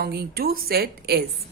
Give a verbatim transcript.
belonging to set S.